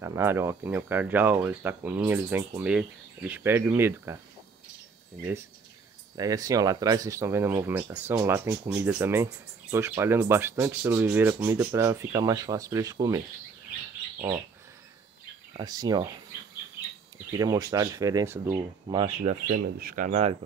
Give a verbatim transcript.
canário, ó, que nem o cardeal, os tacuninhos, eles vêm comer, eles perdem o medo, cara. Entendeu? Daí assim, ó, lá atrás vocês estão vendo a movimentação, lá tem comida também. Estou espalhando bastante pelo viveiro a comida para ficar mais fácil para eles comerem. Ó, assim, ó, eu queria mostrar a diferença do macho e da fêmea dos canários.